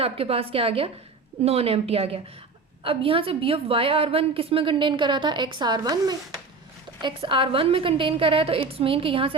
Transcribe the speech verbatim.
आपके पास क्या आ गया, नॉन एम्प्टी आ गया। अब यहाँ से B of Y are one किस में कंटेन करा था, एक्स आर वन में, तो एक्स आर वन में कंटेन करा है, तो इट्स मीन कि यहाँ से